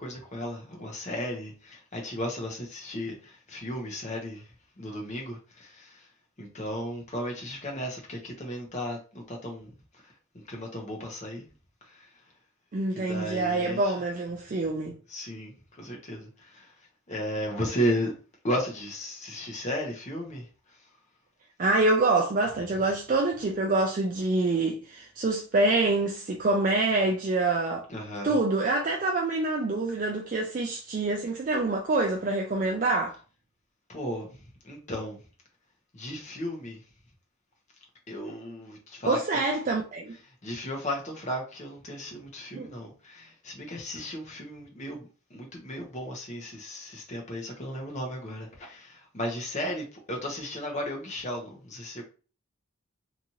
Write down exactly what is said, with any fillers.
coisa com ela, alguma série. A gente gosta bastante de assistir filme, série no domingo. Então, provavelmente a gente fica nessa, porque aqui também não tá, não tá tão um clima tão bom pra sair. E Entendi. Aí é daí, bom, né, ver um filme. sim, com certeza. É, você gosta de assistir série, filme? Ah, eu gosto bastante. Eu gosto de todo tipo. Eu gosto de suspense, comédia, Aham. tudo. Eu até tava meio na dúvida do que assistir. Assim, você tem alguma coisa pra recomendar? Pô, então, de filme, eu te Ou falar que tô. série também. De filme eu falar que tô fraco, que eu não tenho assistido muito filme, não. Se bem que assisti um filme meio, muito, meio bom, assim, esses, esses tempos aí, só que eu não lembro o nome agora. Mas de série, pô, eu tô assistindo agora Young Sheldon. Não sei se você